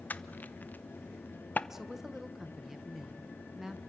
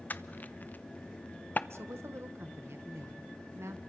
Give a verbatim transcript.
So with a little company of men, Mac